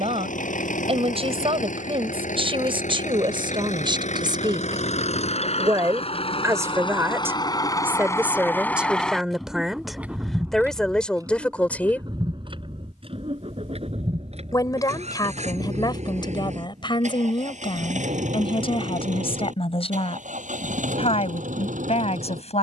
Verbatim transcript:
dog, and when she saw the prince, she was too astonished to speak. "Well, as for that," said the servant who had found the plant, "there is a little difficulty." When Madame Catherine had left them together, Pansy kneeled down and hid her head in her stepmother's lap. Pie with bags of flour